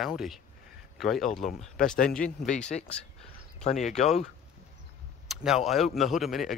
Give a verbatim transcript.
Audi. Great old lump. Best engine, V six. Plenty of go. Now, I opened the hood a minute ago.